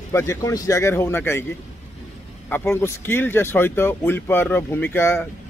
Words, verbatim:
जेकोसी जगह होना कहीं आपन को स्किल सहित विल पावर भूमिका